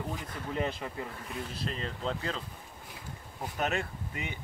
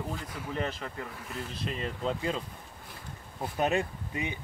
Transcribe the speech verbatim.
улице гуляешь, во-первых, без разрешения, во-первых. Во-вторых, ты